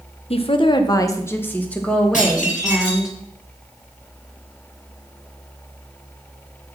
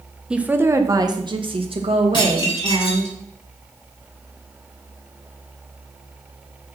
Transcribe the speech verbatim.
He further advised the gypsies to go away and